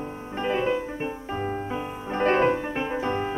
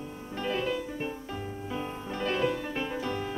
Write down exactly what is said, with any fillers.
(no speech)